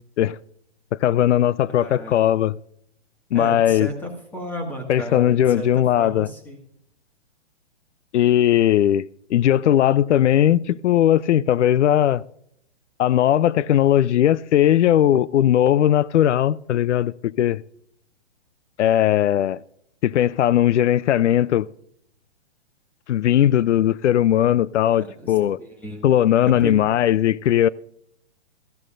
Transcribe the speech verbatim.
Tá cavando a nossa própria É, cova. é, de Mas certa forma, pensando cara, de, de um de um certa forma, lado. sim. E, e de outro lado também, tipo, assim, talvez a, a nova tecnologia seja o, o novo natural, tá ligado? Porque se pensar num gerenciamento vindo do, do ser humano, tal, É, tipo, sim. É clonando por, animais e criando